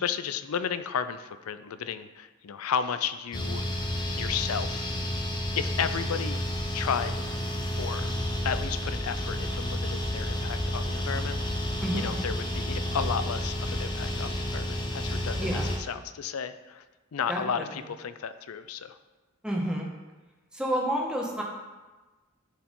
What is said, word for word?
especially just limiting carbon footprint, limiting, you know, how much you yourself, if everybody tried or at least put an effort into limiting their impact on the environment, mm-hmm. you know, there would be a lot less of an impact on the environment, as redundant yeah. as it sounds to say. Not Definitely. a lot of people think that through, so. Mm-hmm. So along those lines,